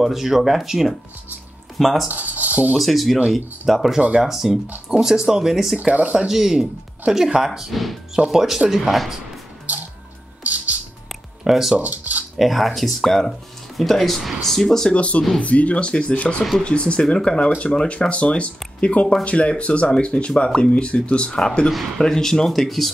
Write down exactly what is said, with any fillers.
horas de jogatina. Mas, como vocês viram aí, dá pra jogar assim. Como vocês estão vendo, esse cara tá de, tá de hack. Só pode estar de hack. Olha só, é hack esse cara. Então é isso, se você gostou do vídeo, não esqueça de deixar o seu curtir, se inscrever no canal, ativar notificações e compartilhar aí pros seus amigos pra gente bater mil inscritos rápido, pra gente não ter que